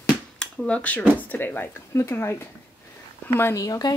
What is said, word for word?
luxurious today, like looking like money, okay?